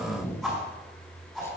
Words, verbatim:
(no speech)